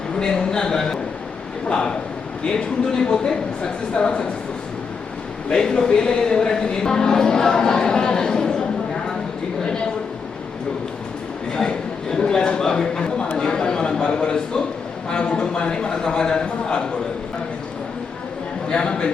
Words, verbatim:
ఇప్పుడు నేను ఉన్నాను ఇప్పుడు ఆగదు. నేర్చుకుంటూనే పోతే సక్సెస్ తర్వాత సక్సెస్ వస్తుంది. లైఫ్లో ఫెయిల్ అయ్యేది ఎవరంటే నేను క్లాస్ బాగా పెట్టుకుంటూ మన జీవితాన్ని మనం బలపరుస్తూ మన కుటుంబాన్ని మన సమాజాన్ని మనం ఆదుకోవడం జ్ఞానం